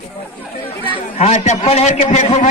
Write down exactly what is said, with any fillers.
हाँ चप्पल हेर के फेंको।